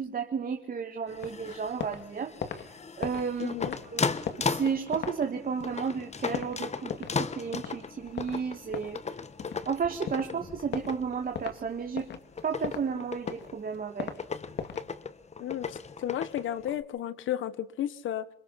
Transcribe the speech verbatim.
plus d'acné que j'en ai déjà, on va dire. Euh, je pense que ça dépend vraiment de quel genre de produit tu utilises. Et... Enfin, je sais pas, je pense que ça dépend vraiment de la personne, mais j'ai pas personnellement eu des problèmes avec. Mmh, moi, je regardais pour inclure un peu plus. Euh...